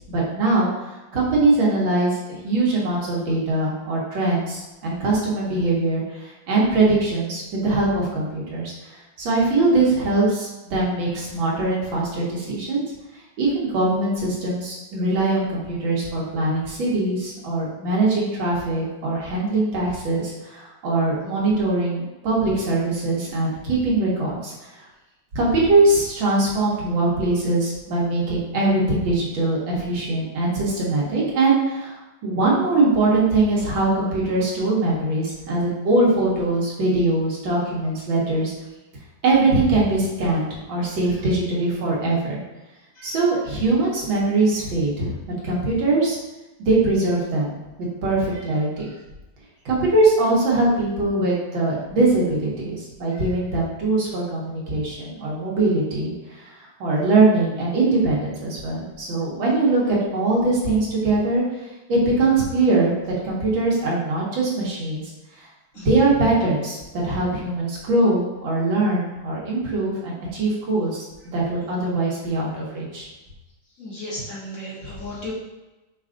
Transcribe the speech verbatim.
But now, companies analyze huge amounts of data or trends and customer behavior and predictions with the help of computers. So I feel this helps them make smarter and faster decisions. Even government systems rely on computers for planning cities or managing traffic or handling taxes or monitoring public services and keeping records. Computers transformed workplaces by making everything digital, efficient, and systematic. And one more important thing is how computers store memories, as in old photos, videos, documents, letters. Everything can be scanned or saved digitally forever. So humans' memories fade, but computers, they preserve them with perfect clarity. Computers also help people with uh, disabilities by giving them tools for communication or mobility or learning and independence as well. So, when you look at all these things together, it becomes clear that computers are not just machines, they are patterns that help humans grow or learn or improve and achieve goals that would otherwise be out of reach. Yes, and where, what you